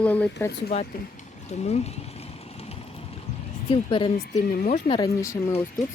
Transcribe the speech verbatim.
дозволили працювати. Тому стіл перенести не можна. Раніше ми ось тут